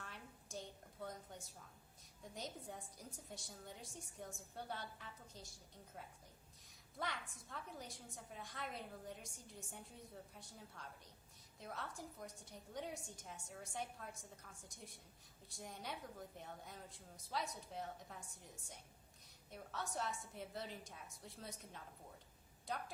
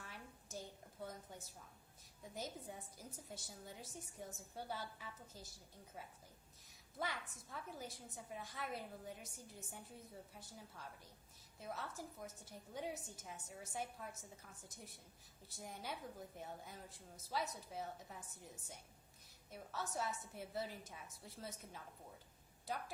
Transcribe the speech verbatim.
time, date, or polling place wrong, that they possessed insufficient literacy skills or filled out application incorrectly. Blacks, whose population suffered a high rate of illiteracy due to centuries of oppression and poverty. They were often forced to take literacy tests or recite parts of the Constitution, which they inevitably failed and which most whites would fail if asked to do the same. They were also asked to pay a voting tax, which most could not afford. Doctor